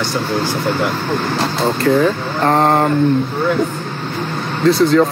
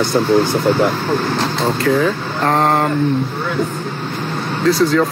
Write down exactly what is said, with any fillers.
Istanbul and stuff like that. Okay. Um, this is your